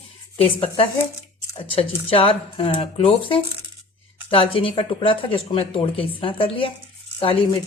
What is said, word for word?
तेज पत्ता है, अच्छा जी चार क्लोव्स हैं, दालचीनी का टुकड़ा था जिसको मैं तोड़ के इस तरह कर लिया, काली मिर्च